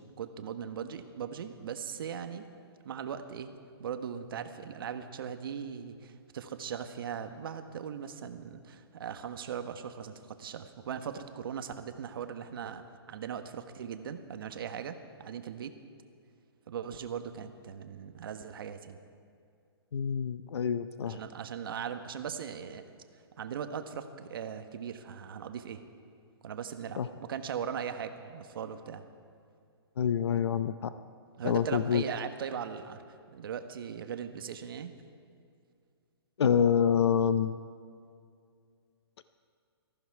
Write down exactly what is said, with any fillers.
كنت مدمن ببجي ببجي بس يعني مع الوقت ايه برضو انت عارف الالعاب اللي شبه دي بتفقد الشغف فيها بعد اقول مثلا خمس شهور اربع شهور خلاص انت فقدت الشغف. وكمان فتره كورونا ساعدتنا حوار ان احنا عندنا وقت فراغ كتير جدا ما بنعملش اي حاجه قاعدين في البيت، فببجي برضو كانت من ألذ الحاجات يعني. مم. ايوه عشان فاهم. عشان عشان عشان بس عندنا وقت وقت فراغ آه، كبير، فهنقضيه في ايه؟ كنا بس بنلعب، صح. ما كانش ورانا اي حاجه، اطفال وبتاع. ايوه ايوه عندك حق. هو انت خلاص بتلعب اي مظبوط. العاب طيب على على- دلوقتي غير البلاي ستيشن يعني؟ أم...